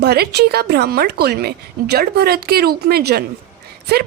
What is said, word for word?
भरत जी का ब्राह्मण कुल में जड़ भरत के रूप में जन्म, फिर